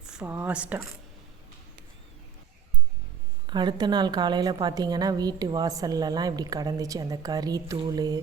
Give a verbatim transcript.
ஃபாஸ்ட்டாக. அடுத்த நாள் காலையில் பார்த்திங்கன்னா வீட்டு வாசல்லலாம் இப்படி கடந்துச்சு அந்த கறி தூள்,